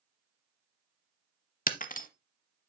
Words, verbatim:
(no speech)